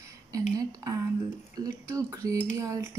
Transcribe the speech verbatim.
in it, and little gravy I'll